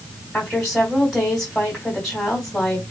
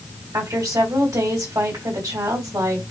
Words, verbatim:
After several days' fight for the child's life,